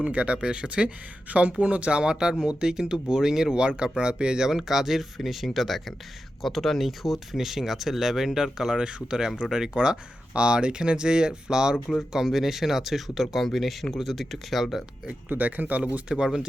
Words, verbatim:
গেটআপে এসেছে। সম্পূর্ণ জামাটার মধ্যেই কিন্তু বোরিংয়ের ওয়ার্ক আপনারা পেয়ে যাবেন। কাজের ফিনিশিংটা দেখেন কতটা নিখুঁত ফিনিশিং আছে, ল্যাভেন্ডার কালারের সুতার এমব্রয়ডারি করা। আর এখানে যে ফ্লাওয়ারগুলোর কম্বিনেশন আছে, সুতার কম্বিনেশনগুলো যদি একটু খেয়াল একটু দেখেন তাহলে বুঝতে পারবেন